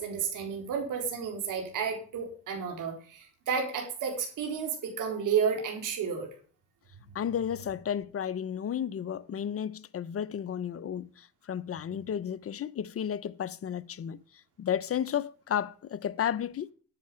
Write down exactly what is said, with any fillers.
understanding one person insight add to another. That ex- the experience become layered and shared. And there is a certain pride in knowing you have managed everything on your own, from planning to execution. It feels like a personal achievement. That sense of cap- capability